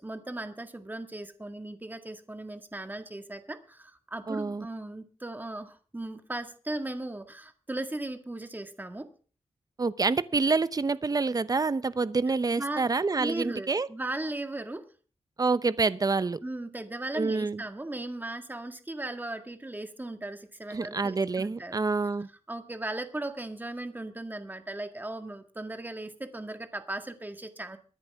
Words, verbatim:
మొత్తం అంతా శుభ్రం చేసుకొని, నీట్‌గా చేసుకొని మేము స్నానాలు చేశాక అప్పుడు ఓహ్! ఆహ్, తో ఆహ్, హ్మ్. ఫస్ట్ మేము తులసీదేవి పూజ చేస్తాము. ఓకే. అంటే పిల్లలు చిన్న పిల్లలు గదా! అంత పొద్దున్నే వా లేస్తారా లేదు. నాలుగింటికే? వాళ్ళు లేవరు. ఓకే. పెద్దవాళ్ళు. హ్మ్. పెద్దవాళ్ళం హ్మ్. లేస్తాము. మేము మా సౌండ్స్‌కి వాళ్ళు అటు ఇటు లేస్తూ ఉంటారు. ఆరు, ఏడు వరకు లేస్తూ అదేలే. ఉంటారు. ఆ! ఓకే. వాళ్ళకి కూడా ఒక ఎంజాయ్‌మెంట్ ఉంటుందనమాట. లైక్ ఓహ్! తొందరగా లేస్తే తొందరగా టపాసులు పేల్చే ఛాన్స్